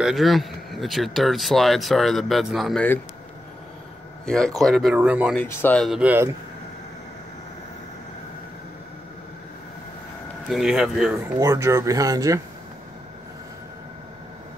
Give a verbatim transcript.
Bedroom. It's your third slide. Sorry the bed's not made. You got quite a bit of room on each side of the bed. Then you have your wardrobe behind you.